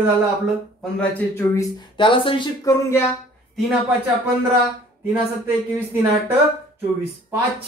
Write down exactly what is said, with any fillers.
झालं आपलं पंधराचे चोवीस. त्याला संक्षिप्त करून घ्या. तीन पाच पंधरा, तीन सत्ते एकवीस, तीन आठ चोवीस. पाच